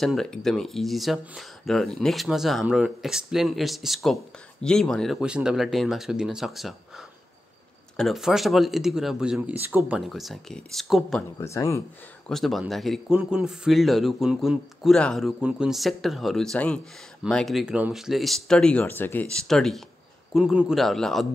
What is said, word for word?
छन् र एकदमै इजी छ र नेक्स्टमा चाहिँ हाम्रो एक्सप्लेन इट्स स्कोप यही भनेर क्वेशन तपाईलाई टेन मार्क्सको दिन सक्छ र फर्स्ट अफ अल यति कुरा बुझौँ कि स्कोप भनेको चाहिँ के स्कोप भनेको चाहिँ कस्तो भन्दाखेरि कुन कुन फिल्डहरु कुन कुन कुराहरु कुन कुन सेक्टरहरु चाहिँ माइक्रो इकोनोमिक्सले स्टडी गर्छ के स्टडी कुन कुन कुराहरुलाई